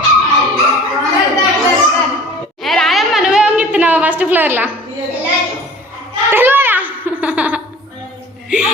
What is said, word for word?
రాయమ్మ నువ్వే వంగిస్తున్నావా first floor లా?